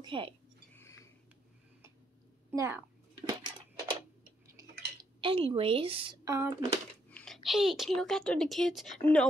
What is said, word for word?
Okay. Now. Anyways, um, hey, can you look after the kids? No.